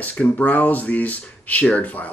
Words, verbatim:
can browse these shared files.